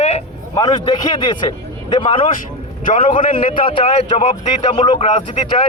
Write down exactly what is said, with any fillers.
মানুষ দেখিয়ে দিয়েছে যে মানুষ জনগণের নেতা চায়, জবাবদিহিতামূলক রাজনীতি চায়।